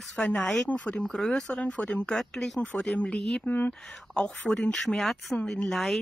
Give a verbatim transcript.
das Verneigen vor dem Größeren, vor dem Göttlichen, vor dem Leben, auch vor den Schmerzen, den Leiden.